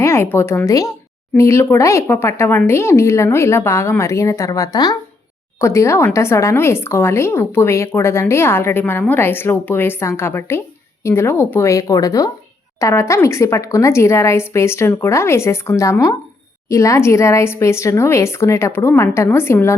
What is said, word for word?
అయిపోతుంది. నీళ్లు కూడా ఎక్కువ పట్టవండి. నీళ్లను ఇలా బాగా మరిగిన తర్వాత కొద్దిగా వంట సోడాను వేసుకోవాలి. ఉప్పు వేయకూడదండి. ఆల్రెడీ మనము రైస్లో ఉప్పు వేస్తాం కాబట్టి ఇందులో ఉప్పు వేయకూడదు. తర్వాత మిక్సీ పట్టుకున్న జీరా రైస్ పేస్ట్ను కూడా వేసేసుకుందాము. ఇలా జీరా రైస్ పేస్ట్ను వేసుకునేటప్పుడు మంటను సిమ్లో